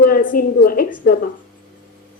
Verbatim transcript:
dua sin dua X berapa?